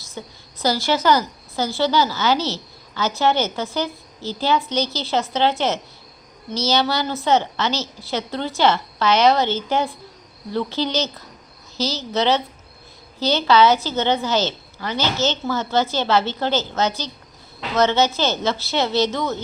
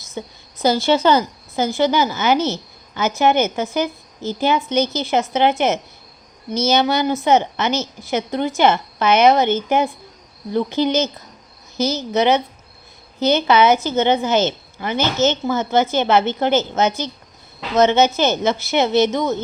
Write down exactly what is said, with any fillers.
संशोधन संशोधन आणि आचार्य तसेच इतिहास लेखी शास्त्राच्या नियमानुसार आणि शत्रूच्या पायावर इतिहास लिखुलेख ही गरज ही काळाची गरज आहे. अनेक एक महत्त्वाच्या बाबीकडे वाचिक वर्गाचे लक्ष वेधू